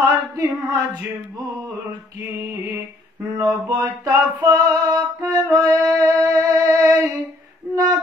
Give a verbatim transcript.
عردی مجبور کی نبوی تفاقر